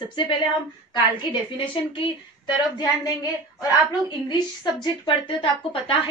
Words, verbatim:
सबसे पहले हम काल की डेफिनेशन की तरफ ध्यान देंगे। और आप लोग इंग्लिश सब्जेक्ट पढ़ते हो तो आपको पता है